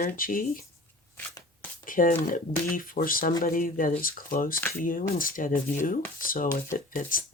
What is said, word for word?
energy can be for somebody that is close to you instead of you. So if it fits